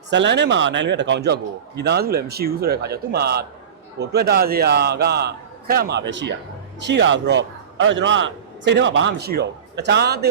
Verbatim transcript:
ဇလန်ထဲမှာနိုင်လွဲတကောင်ကြွက်ကိုမိသားစုလည်းမရှိဘူးဆိုတဲ့အခါကျတော့သူ့မှာဟိုတွေ့တာစရာကခက်မှာပဲရှိတာရှိတာဆိုတော့အဲ့တော့ကျွန်တော်ကစိတ်ထဲမှာဘာမှမရှိတော့ဘူးတခြား